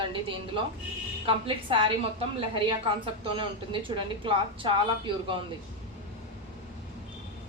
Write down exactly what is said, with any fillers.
అండి దీనిలో కంప్లీట్ శారీ మొత్తం లెహరియా కాన్సెప్ట్ తోనే ఉంటుంది చూడండి క్లాత్ చాలా ప్యూర్ గా ఉంది